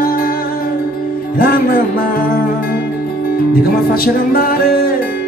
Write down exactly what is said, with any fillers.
La mamma di come facile andare